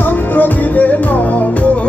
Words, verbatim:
মন্ত্র দিলে নব